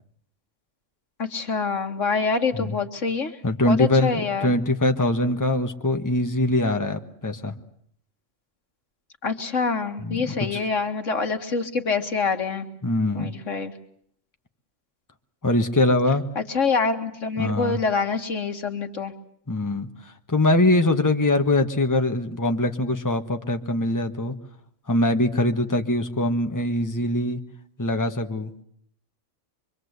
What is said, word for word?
अच्छा। वाह यार, ये तो हम्म। बहुत सही है। और बहुत ट्वेंटी अच्छा है फाइव यार। ट्वेंटी फाइव थाउजेंड का उसको इजीली आ रहा है पैसा। अच्छा। ये हम्म, सही कुछ। है यार, मतलब अलग से उसके पैसे आ रहे हैं। हम्म। Twenty five. और इसके अलावा। अच्छा यार, मतलब मेरे को हाँ। लगाना चाहिए ये सब में तो। हम्म। तो मैं भी यही सोच रहा कि यार कोई अच्छी अगर कॉम्प्लेक्स में कोई शॉप वॉप टाइप का मिल जाए तो हम मैं भी खरीदूँ ताकि उसको हम इजीली लगा सकूँ।